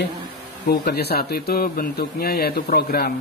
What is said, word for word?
Buku kerja satu itu bentuknya yaitu program.